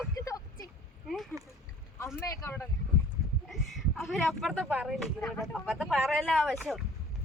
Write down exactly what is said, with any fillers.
അമ്മയൊക്കെ അവിടെ അവരപ്പുറത്തെ പാറയിൽ അപ്പുറത്തെ പാറയല്ല ആവശ്യം.